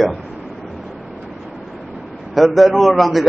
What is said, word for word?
ਹਿਰਦੇ ਨੂੰ ਰੰਗ